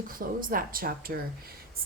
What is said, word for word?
close that chapter